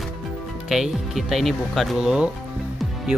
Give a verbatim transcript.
Oke, kita ini buka dulu